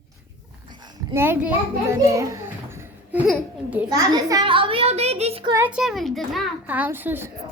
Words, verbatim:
Nerede? Burada. Zaten sen o videoyu diskoya çevirdin ha. Tamam sus.